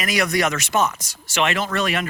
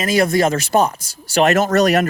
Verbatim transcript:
any of the other spots. So I don't really understand